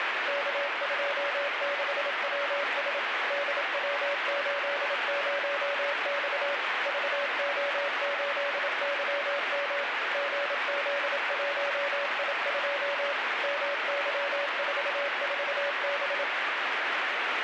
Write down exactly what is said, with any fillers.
(no speech)